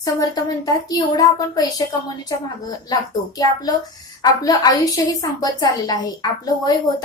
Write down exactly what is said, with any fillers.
समर्थ म्हणतात की एवढा आपण पैसे कमवण्याच्या मागे लागतो की आपलं आपलं आयुष्य हे संपत चाललेलं आहे, आपलं वय होत